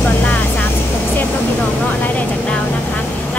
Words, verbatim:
ดอลลาร์สามสิบหกเซนต์ต่อพี่น้องเนาะรายได้จากดาวนะคะ